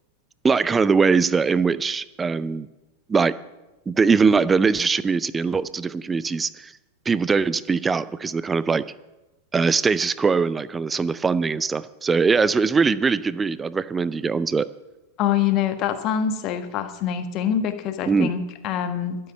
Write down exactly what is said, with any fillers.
like kind of the ways that in which um, like the, even like the literature community and lots of different communities, people don't speak out because of the kind of like uh, status quo and like kind of some of the funding and stuff. So yeah, it's, it's really, really good read. I'd recommend you get onto it. Oh, you know, that sounds so fascinating because I mm. think um,